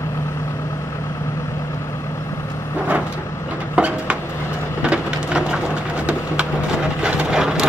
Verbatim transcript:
(no speech)